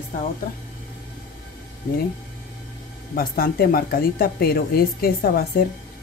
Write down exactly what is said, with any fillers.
Esta otra, miren, bastante marcadita, pero es que esta va a ser